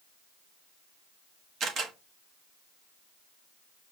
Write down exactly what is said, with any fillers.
(no speech)